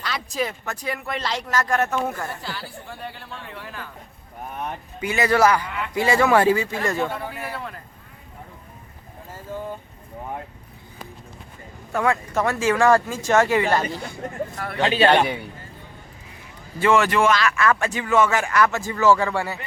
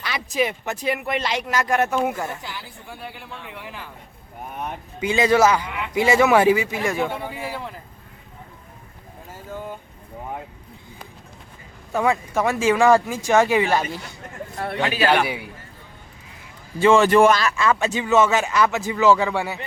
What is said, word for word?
આજ છે પછી એને કોઈ લાઈક ના કરે તો શું કરે? ચાની સુગંધ આવે એટલે મને લેવાય ના આવે. પી લેજો લા, પી લેજો, મારી બી પી લેજો. તમને તમને દેવના હાથની ચા કેવી લાગી? જો જો આ આ પછી બ્લોગર આ પછી બ્લોગર બને.